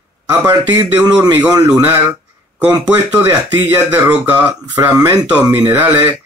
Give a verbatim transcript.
a partir de un hormigón lunar compuesto de astillas de roca, fragmentos minerales